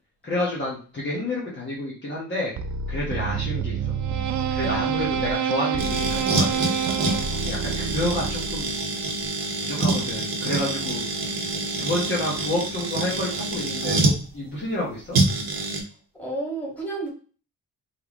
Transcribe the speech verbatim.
그래가지고 난 되게 흥미롭게 다니고 있긴 한데 그래도 아쉬운 게 있어. 그래도 아무래도 내가 좋아하는 일이 가져가는 약간 급여가 조금 부족하거든. 그래가지고 두 번째로 한 구억 정도 할 걸 찾고 있는데 너 이 무슨 일 하고 있어? 어, 그냥